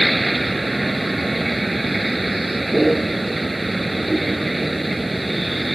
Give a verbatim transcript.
(no speech)